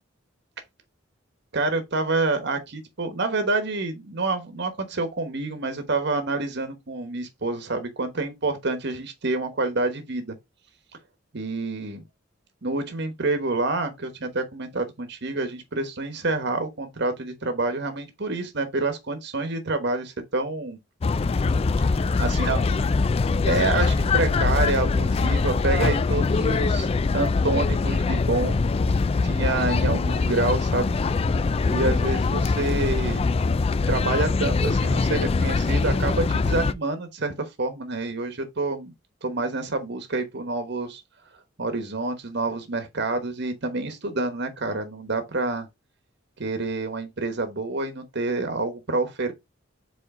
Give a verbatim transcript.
Cara, eu tava aqui, tipo, na verdade, não, a- não aconteceu comigo, mas eu tava analisando com minha esposa, sabe, quanto é importante a gente ter uma qualidade de vida. E no último emprego lá, que eu tinha até comentado contigo, a gente precisou encerrar o contrato de trabalho realmente por isso, né? Pelas condições de trabalho ser tão, assim, é, acho que precária, abusiva, pega aí todos os antônimos de bom, tinha em algum grau, sabe? E às vezes você trabalha tanto assim para ser reconhecido, acaba te desanimando de certa forma, né? E hoje eu tô, tô mais nessa busca aí por novos horizontes, novos mercados e também estudando, né, cara? Não dá para querer uma empresa boa e não ter algo para oferecer,